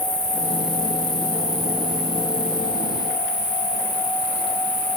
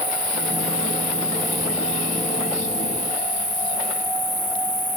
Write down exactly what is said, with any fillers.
(no speech)